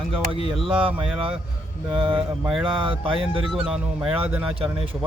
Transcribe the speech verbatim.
ಅಂಗವಾಗಿ ಎಲ್ಲ ಮಹಿಳಾ ಮಹಿಳಾ ತಾಯಂದಿರಿಗೂ ನಾನು ಮಹಿಳಾ ದಿನಾಚರಣೆ ಶುಭ